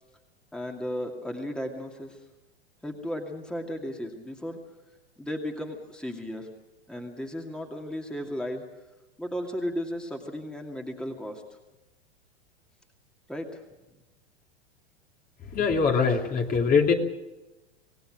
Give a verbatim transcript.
and uh, early diagnosis help to identify the disease before they become severe. And this is not only save life but also reduces suffering and medical cost, right? Yeah, you are right. Like every day